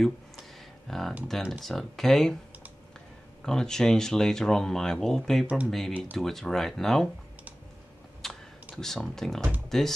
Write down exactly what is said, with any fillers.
uh, then it's okay. Gonna change later on my wallpaper, maybe do it right now. Do something like this.